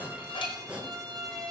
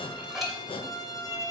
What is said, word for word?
(no speech)